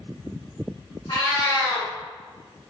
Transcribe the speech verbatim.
(no speech)